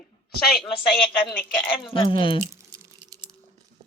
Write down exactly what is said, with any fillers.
Masaya, masaya kami ka ano ba? Mhm.